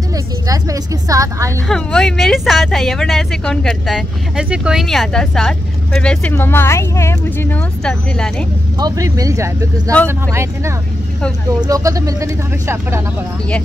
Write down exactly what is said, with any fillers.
Guys मैं इसके साथ आई हूँ। वही मेरे साथ आई है, वरना ऐसे कौन करता है, ऐसे कोई नहीं आता साथ। पर वैसे मम्मा आई है मुझे नोज दिलाने, होपफुली मिल जाए, बिकॉज़ लास्ट टाइम हम आए थे ना तो लोकल तो मिलते नहीं, तो हमें शॉप पर आना पड़ा।